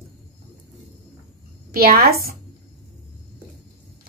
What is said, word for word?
प्याज,